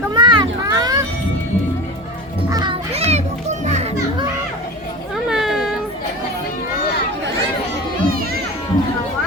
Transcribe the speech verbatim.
Kumano? Sabi ko kumano. Mama.